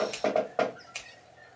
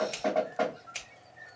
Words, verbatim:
(no speech)